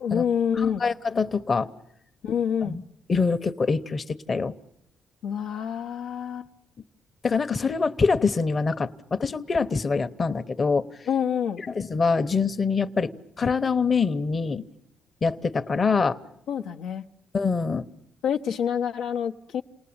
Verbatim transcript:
うあの考んうん。え方とか、うんうあのん。いろいろ結構影響してきたよ。うわー。だからなんかそれはピラティスにはなかった。私もピラティスはやったんだけど、うんうん。ピラティスは純粋にやっぱり体をメインにやってたから、そうだね。うん、ストレッチしながらの筋